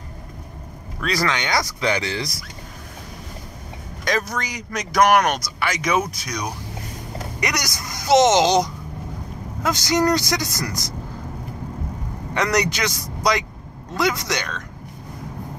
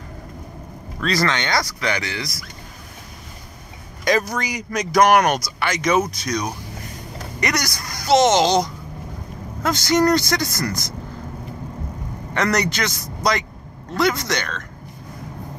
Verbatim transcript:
The reason I ask that is, every McDonald's I go to, it is full of senior citizens. And they just, like, live there.